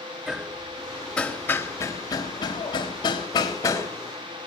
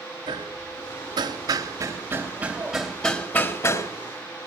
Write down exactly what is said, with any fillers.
(no speech)